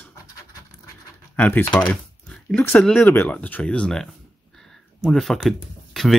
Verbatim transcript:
and a piece of five. It looks a little bit like the tree, doesn't it? I wonder if I could convince